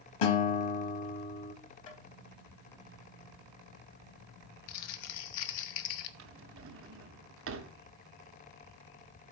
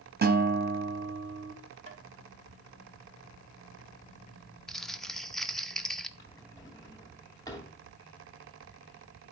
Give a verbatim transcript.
(no speech)